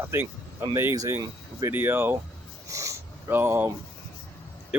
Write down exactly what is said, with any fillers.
I think amazing video. Um, it